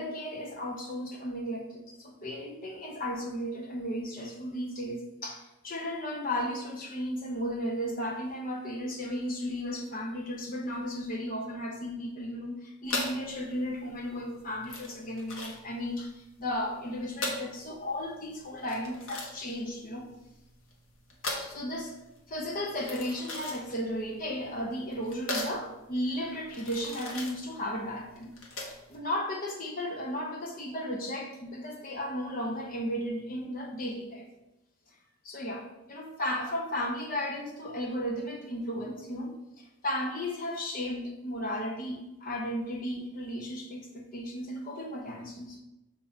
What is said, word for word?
The care is outsourced or neglected. So parenting is isolated and very stressful these days. Children learn values from screens and more than others. Back in time, our parents never used to leave us for family trips, but now this is very often. I've seen people, you know, leaving their children at home and going for family trips again and again. I mean, the individual trips. So all of these whole dynamics have changed, you know. So this physical separation has accelerated uh, the erosion of the lived tradition that we used to have it back then. Not because people, uh, not because people reject, because they are no longer embedded in the daily life. So yeah, you know, fa- from family guidance to algorithmic influence, you know, families have shaped morality, identity, relationship expectations, and coping mechanisms.